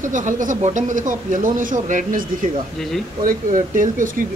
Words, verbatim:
तो हल्का सा बॉटम में देखो आप येलोनेस और रेडनेस दिखेगा जी जी, और एक टेल पे उसकी